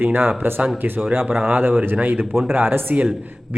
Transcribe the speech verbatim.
பார்த்தீங்கன்னா பிரசாந்த் கிஷோர், அப்புறம் ஆதவ அர்ஜுனா, இது போன்ற அரசியல்